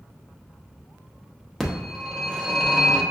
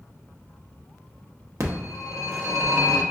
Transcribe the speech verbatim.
(no speech)